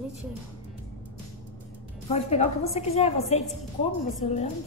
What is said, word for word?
Bonitinho. Pode pegar o que você quiser, você que come, você, Leandro.